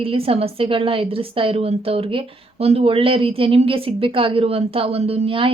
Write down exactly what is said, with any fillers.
ಇಲ್ಲಿ ಸಮಸ್ಯೆಗಳನ್ನ ಎದುರಿಸ್ತಾ ಇರುವಂತವ್ರಿಗೆ ಒಂದು ಒಳ್ಳೆ ರೀತಿಯ ನಿಮ್ಗೆ ಸಿಗ್ಬೇಕಾಗಿರುವಂತ ಒಂದು ನ್ಯಾಯ